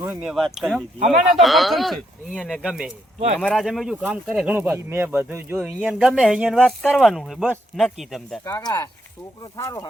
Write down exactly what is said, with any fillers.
હું મે વાત કરી લીધી અમને તો પસંદ છે ઈયાને ગમે અમારા જમે જો કામ કરે ઘણું પાછું મે બધું જો ઈયાને ગમે ઈયાને વાત કરવાનું છે બસ નક્કી તમતાર કાકા છોકરો થારો